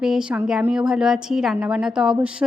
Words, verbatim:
বেশ, সঙ্গে আমিও ভালো আছি। রান্নাবান্না তো অবশ্যই